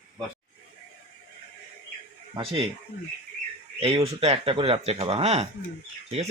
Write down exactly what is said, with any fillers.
মাসি এই ওষুধটা একটা করে রাত্রে খাবা, হ্যাঁ ঠিক আছে।